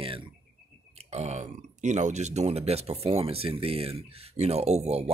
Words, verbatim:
and um, you know, just doing the best performance, and then, you know, over a